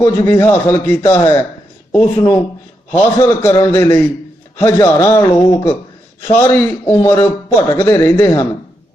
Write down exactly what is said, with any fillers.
ਕੁਝ ਵੀ ਹਾਸਲ ਕੀਤਾ ਹੈ ਉਸ ਨੂੰ ਹਾਸਲ ਕਰਨ ਦੇ ਲਈ ਹਜ਼ਾਰਾਂ ਲੋਕ ਸਾਰੀ ਉਮਰ ਭਟਕਦੇ ਰਹਿੰਦੇ ਹਨ।